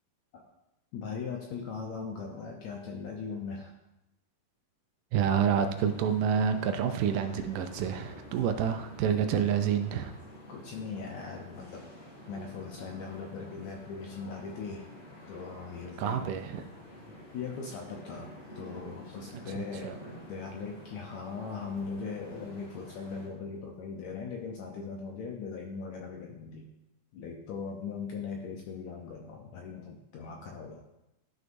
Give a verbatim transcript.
भाई आजकल कहाँ काम कर रहा है, क्या चल रहा है जीवन में? यार आजकल तो मैं कर रहा हूँ फ्रीलांसिंग घर से। तू बता, तेरा क्या चल रहा है सीन? कुछ नहीं है यार, मतलब मैंने फुल स्टैक डेवलपर के लिए एप्लीकेशन डाली थी। तो ये कहाँ पे? ये कोई स्टार्टअप था। तो उस पे अच्छा अच्छा। दे आर लाइक कि हाँ, हम मुझे एक फुल स्टैक डेवलपर की प्रोफाइल दे रहे हैं, लेकिन साथ ही साथ मुझे डिज़ाइनिंग वगैरह भी करनी थी। लाइक तो अब मैं उनके नए पेज पे भी काम कर रहा हूँ भाई, मतलब दिमाग खराब है।